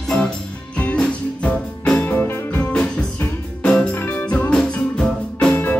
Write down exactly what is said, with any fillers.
(no speech)